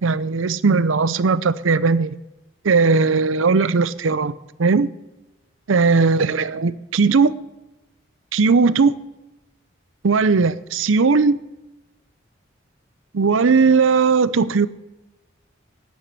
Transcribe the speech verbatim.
يعني اسم العاصمة بتاعت اليابان إيه؟ آه، أقول لك الاختيارات. تمام. آه، كيتو، كيوتو، ولا سيول، ولا طوكيو؟